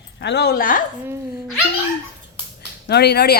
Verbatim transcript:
ಅಲ್ವಾ ಉಲ್ಲ ನೋಡಿ ನೋಡಿ